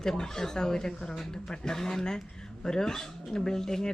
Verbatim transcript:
ബുദ്ധിമുട്ട് സൗകര്യക്കുറവുണ്ട്. പെട്ടെന്ന് തന്നെ ഒരു ബിൽഡിങ്